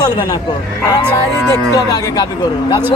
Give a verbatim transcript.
বলবে না, দেখতে হবে আগে গাবি গরু।